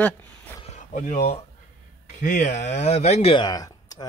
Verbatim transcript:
On your Kia Venga.